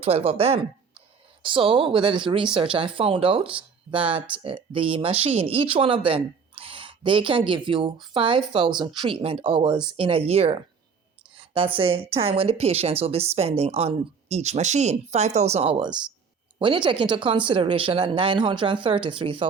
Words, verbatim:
twelve of them. So with a little research, I found out that the machine, each one of them, they can give you five thousand treatment hours in a year. That's a time when the patients will be spending on each machine, five thousand hours. When you take into consideration that nine hundred thirty-three thousand